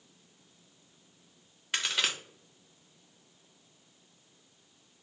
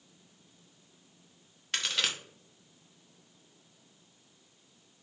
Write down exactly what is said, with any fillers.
(no speech)